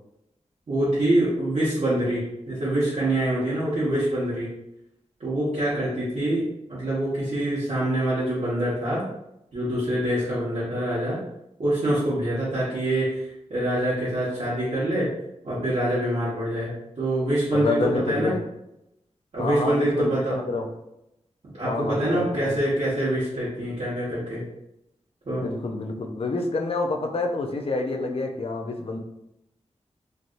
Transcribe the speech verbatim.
वो थी विष बंदरी। जैसे विष कन्याएं होती है ना, वो थी विष बंदरी। तो वो क्या करती थी, मतलब वो किसी सामने वाले जो बंदर था, जो दूसरे देश का बंदर था राजा, उसने उसको भेजा था ताकि ये राजा के साथ शादी कर ले और फिर राजा बीमार पड़ जाए। तो विष तो बंदरी तो बंदर तो पता है ना। बिगड़ गया। अब हाँ विष हाँ, बंदरी तो बिल्कुल मैं पता, समझ रहा हूँ। हाँ आपको हाँ, पता है ना बताओ। कैसे कैसे विष रहती है, क्या क्या करके। तो बिल्कुल बिल्कुल, विश कन्याओं का पता है, तो उसी से आइडिया लग गया कि हाँ विश बन।